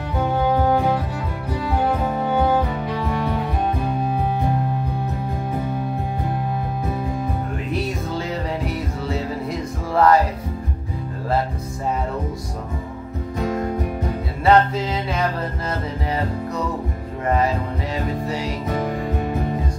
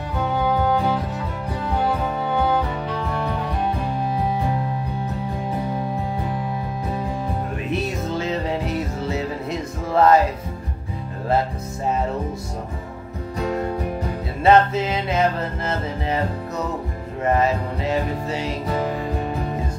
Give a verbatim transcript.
He's living, he's living his life like a sad old song. And nothing ever, nothing ever goes right when everything is